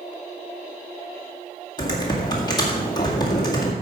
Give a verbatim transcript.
(no speech)